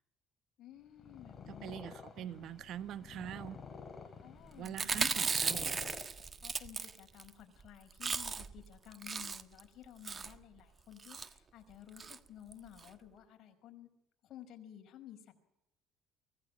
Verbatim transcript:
อืม ก็ไปเล่นกับเขาเป็นบางครั้งบางคราว อ๋อ วันละ ครั้งสอง ครั้ง อย่างเงี้ยค่ะ ก็เป็นกิจกรรมผ่อนคลายที่ดีอีกกิจกรรมหนึ่งเลยเนาะ ที่เรามีได้หลาย ๆ คนที่อาจจะรู้สึกเหงา ๆ หรือว่าอะไร ก็ คงจะดีถ้ามีสัตว์